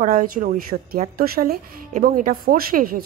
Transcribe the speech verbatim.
করা হয়েছিল উনিশশো তিয়াত্তর সালে এবং এটা ফোর্সে এসেছিল